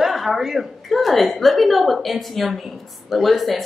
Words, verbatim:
Yeah, how are you? Good. Let me know what N T M means. Like, what it stands